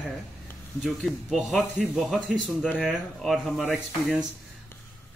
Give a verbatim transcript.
है जो कि बहुत ही बहुत ही सुंदर है और हमारा एक्सपीरियंस